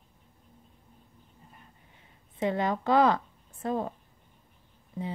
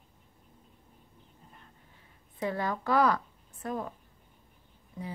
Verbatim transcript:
เสร็จแล้วก็โซ่